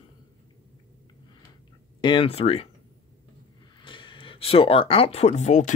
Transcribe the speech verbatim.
and three. So our output voltage